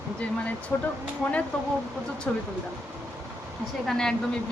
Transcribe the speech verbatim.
যে মানে ছোট ফোনে তবুও প্রচুর ছবি তুলতাম, সেখানে একদমই